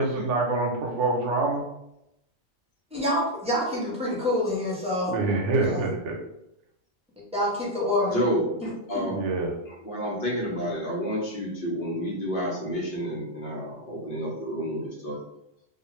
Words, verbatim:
This is not gonna provoke drama? Y'all, y'all keep it pretty cool in here, so yeah. Y'all keep the order. So, um, yeah. While I'm thinking about it, I want you to, when we do our submission and, and our opening up the room and stuff,